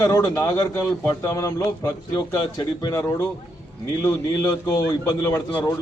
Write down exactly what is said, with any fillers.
road Nagar Kurnool పట్టణంలో ప్రతి ఒక్క చెడిపోయిన రోడ్డు, నీళ్లు నీళ్ళతో ఇబ్బందులు పడుతున్న రోడ్డు